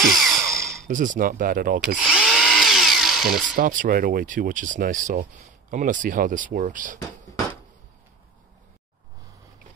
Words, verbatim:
This is not bad at all, because and it stops right away too, which is nice. So I'm gonna see how this works.